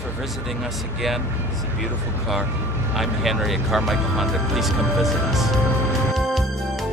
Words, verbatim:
For visiting us again. It's a beautiful car. I'm Henry at Carmichael Honda. Please come visit us.